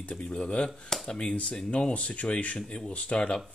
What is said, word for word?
W. That means in normal situation it will start up